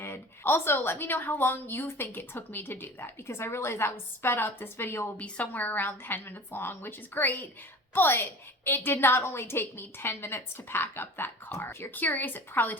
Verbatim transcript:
Also, let me know how long you think it took me to do that, because I realize I was sped up. This video will be somewhere around ten minutes long, which is great, but it did not only take me ten minutes to pack up that car. If you're curious, it probably